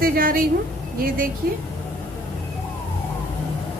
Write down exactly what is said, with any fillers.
से जा रही हूँ, ये देखिए।